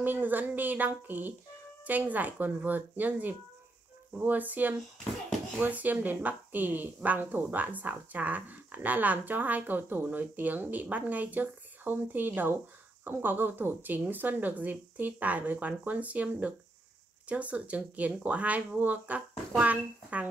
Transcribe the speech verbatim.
Minh dẫn đi đăng ký tranh giải quần vợt nhân dịp vua Xiêm vua Xiêm đến Bắc Kỳ. Bằng thủ đoạn xảo trá, hắn đã làm cho hai cầu thủ nổi tiếng bị bắt ngay trước hôm thi đấu. Không có cầu thủ chính, Xuân được dịp thi tài với quán quân Xiêm. Được trước sự chứng kiến của hai vua, các quan hàng